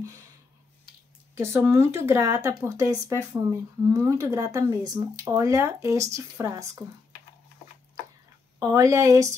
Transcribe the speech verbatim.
Que eu sou muito grata por ter esse perfume. Muito grata mesmo. Olha este frasco. Olha este